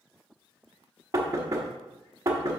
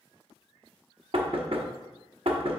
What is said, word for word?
(no speech)